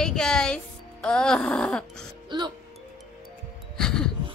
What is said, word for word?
Hey guys. Ugh. Look.